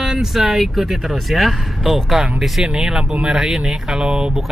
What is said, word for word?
Saya ikuti terus ya. Tuh Kang, di sini lampu merah ini kalau bukan